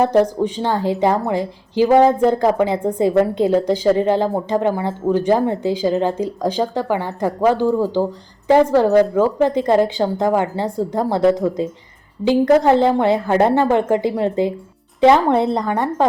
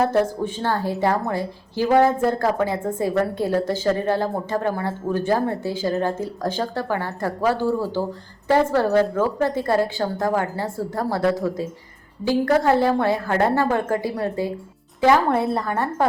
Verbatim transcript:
तच उष्ण आहे, त्यामुळे हिवाळ्यात जर का आपण याचं सेवन केलं तर शरीराला मोठ्या प्रमाणात ऊर्जा मिळते, शरीरातील अशक्तपणा थकवा दूर होतो, त्याचबरोबर रोगप्रतिकारक क्षमता वाढण्यास सुद्धा मदत होते। डिंक खाल्ल्यामुळे हाडांना बळकटी मिळते, त्यामुळे लहानांपासून